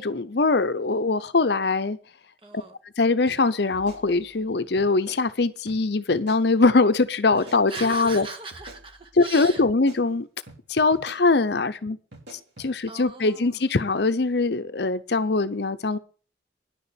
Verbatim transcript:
种味儿，我我后来，呃，嗯。在这边上学，然后回去，我觉得我一下飞机，一闻到那味儿，我就知道我到家了。就是有一种那种焦炭啊什么，就是就是北京机哦。场，尤其是，呃，降落你要降